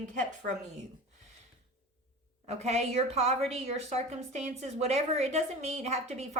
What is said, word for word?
kept from you. Okay, your poverty, your circumstances, whatever, it doesn't mean have to be